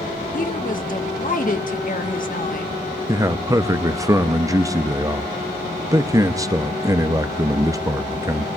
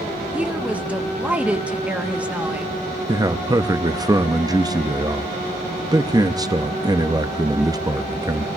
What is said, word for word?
Peter was delighted to air his nine. See how perfectly firm and juicy they are. They can't start any like them in this part of the country.